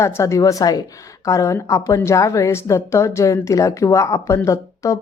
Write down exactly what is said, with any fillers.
आजचा दिवस आहे. कारण आपण ज्या वेळेस दत्त जयंतीला किंवा आपण दत्त